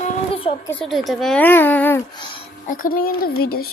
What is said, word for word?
আমাকে সব কিছু ধুইতে হবে। এখনই কিন্তু ভিডিও